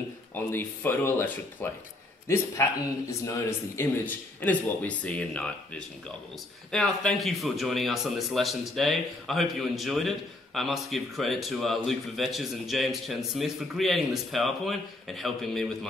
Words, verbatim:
on the photoelectric plate. This pattern is known as the image and is what we see in night vision goggles. Now, thank you for joining us on this lesson today. I hope you enjoyed it. I must give credit to uh, Luke Vivechas and James Chen Smith for creating this PowerPoint and helping me with my